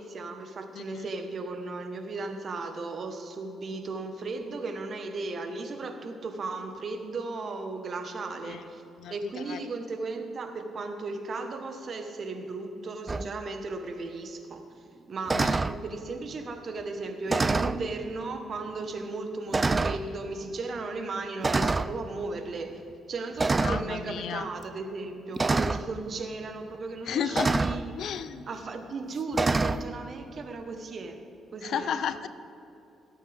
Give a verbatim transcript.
Per farti un esempio, con il mio fidanzato ho subito un freddo che non hai idea, lì soprattutto fa un freddo glaciale Eh, e Nord quindi di Italia. conseguenza, per quanto il caldo possa essere brutto, sinceramente lo preferisco. Ma eh, per il semplice fatto che, ad esempio, io in inverno, quando c'è molto molto freddo, mi si gelano le mani e non riesco proprio a muoverle. Cioè, non so se ti è Mamma mai mia. capitato, ad esempio, quando si congelano, proprio che non riesci a fare. Ti giuro, mi sento una vecchia, però così è, così è.